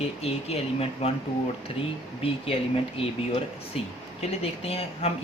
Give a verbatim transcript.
ए के element one two और three, B के एलिमेंट ए बी और सी। चलिए देखते हैं हम